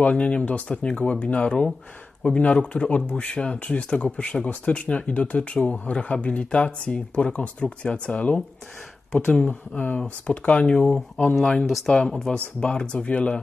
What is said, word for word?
uwolnieniem do ostatniego webinaru. Webinaru, który odbył się trzydziestego pierwszego stycznia i dotyczył rehabilitacji po rekonstrukcji A C L-u. Po tym spotkaniu online dostałem od Was bardzo wiele